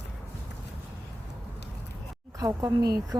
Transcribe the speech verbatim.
เขาก็มีเครื่อง